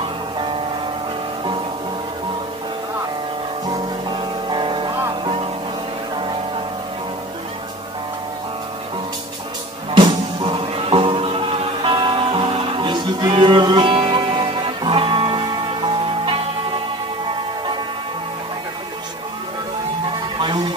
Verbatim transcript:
This is the year of it. My only